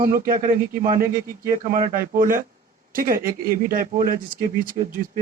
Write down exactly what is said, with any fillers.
हम लोग क्या करेंगे कि मानेंगे कि के एक हमारा डाइपोल है, ठीक है, एक ए बी डाइपोल है जिसके बीच के जिस पे